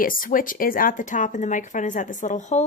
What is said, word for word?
The switch is at the top and the microphone is at this little hole.